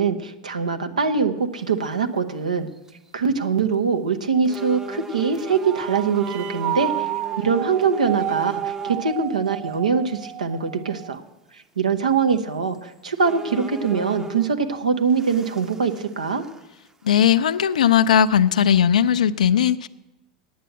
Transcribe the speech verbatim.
장마가 빨리 오고 비도 많았거든. 그 전후로 올챙이 수 크기, 색이 달라진 걸 기록했는데 이런 환경 변화가 개체군 변화에 영향을 줄 수 있다는 걸 느꼈어. 이런 상황에서 추가로 기록해두면 분석에 더 도움이 되는 정보가 있을까? 네, 환경 변화가 관찰에 영향을 줄 때는